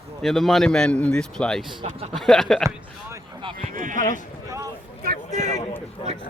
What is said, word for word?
You're the money man in this place.